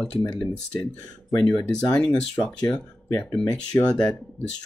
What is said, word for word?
ultimate limit state. When you are designing a structure, we have to make sure that the